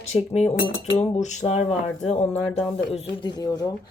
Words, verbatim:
çekmeyi unuttuğum burçlar vardı. Onlardan da özür diliyorum.